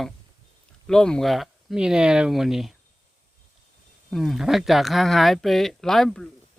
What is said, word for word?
ล่มก็มีแน่เลยวันนี้หลังจากห่างหายไปหลาย